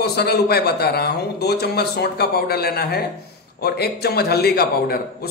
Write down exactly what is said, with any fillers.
तो सरल उपाय बता रहा हूं। दो चम्मच सौंठ का पाउडर लेना है और एक चम्मच हल्दी का पाउडर।